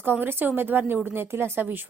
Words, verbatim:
काँग्रेसचे उमेदवार निवडून येतील असा विश्वास